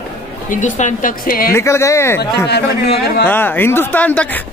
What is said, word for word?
हिंदुस्तान तक से निकल गए। हाँ, हिंदुस्तान तक